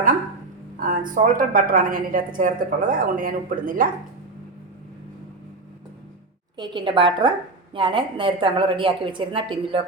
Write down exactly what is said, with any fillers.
കാരണം സോൾട്ടഡ് ബട്ടറാണ് ഞാൻ ഇതിനകത്ത് ചേർത്തിട്ടുള്ളത്, അതുകൊണ്ട് ഞാൻ ഉപ്പിടുന്നില്ല. കേക്കിൻ്റെ ബാറ്റർ ഞാൻ നേരത്തെ നമ്മൾ റെഡിയാക്കി വെച്ചിരുന്ന ടിന്നിലോ